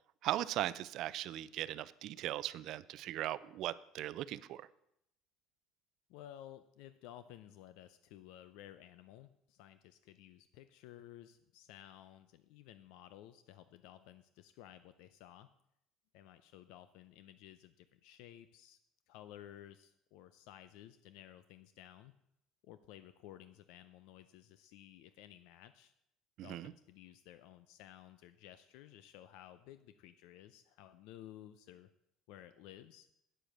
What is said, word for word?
How would scientists actually get enough details from them to figure out what they're looking for? Well, if dolphins led us to a rare animal, scientists could use pictures, sounds, and even models to help the dolphins describe what they saw. They might show dolphin images of different shapes, colors, or sizes to narrow things down, or play recordings of animal noises to see if any match. Hmm. Dolphins could use their own sounds or gestures to show how big the creature is, how it moves, or where it lives.